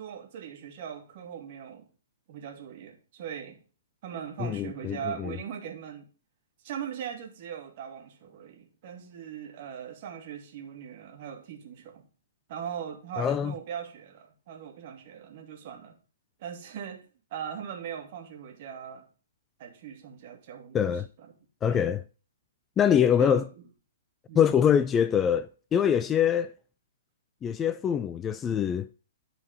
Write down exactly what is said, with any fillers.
说这里的学校课后没有回家作业，所以他们放学回家，嗯嗯嗯嗯、我一定会给他们。像他们现在就只有打网球而已，但是呃，上个学期我女儿还有踢足球，然后她说我不要学了，她说我不想学了，那就算了。但是呃，他们没有放学回家才去上家教。对 ，OK。那你有没有会不会觉得，因为有些有些父母就是